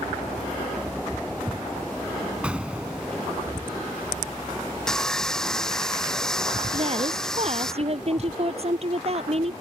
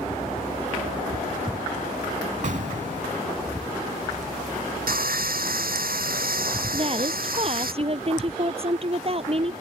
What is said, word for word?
That is twice you have been to Fort Sumter without me.